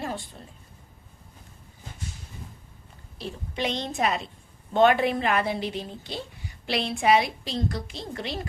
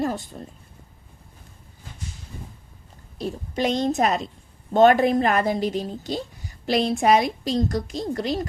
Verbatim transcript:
వస్తుంది. ఇది plain sari, border ఏం రాదండి దీనికి. ప్లెయిన్ శారీ పింక్కి గ్రీన్